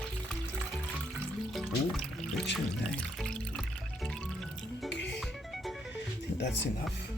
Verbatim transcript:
Oh, rich in the name. Okay, I think that's enough.